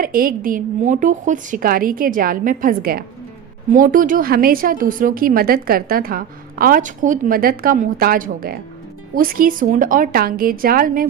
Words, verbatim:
एक दिन मोटू खुद शिकारी के जाल में फंस गया। मोटू जो हमेशा दूसरों की मदद करता था, आज खुद मदद का मोहताज हो गया। उसकी सूंड और टांगे जाल में